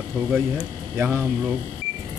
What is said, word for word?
हो गई है। यहाँ हम लोग